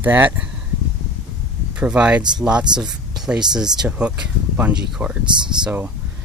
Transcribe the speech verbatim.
That provides lots of places to hook bungee cords. So